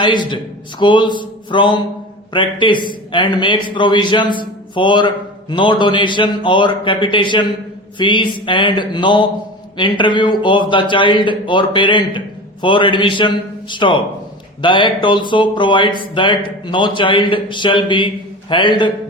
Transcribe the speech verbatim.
schools from practice and makes provisions for no donation or capitation fees and no interview of the child or parent for admission. Stop. The Act also provides that no child shall be held